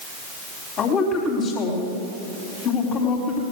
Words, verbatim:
I want to console. You will come up with it.